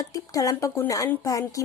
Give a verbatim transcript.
Aktif dalam penggunaan bahan kimia.